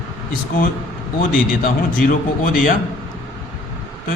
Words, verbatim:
इसको ओ दे देता हूँ, जीरो को ओ दिया तो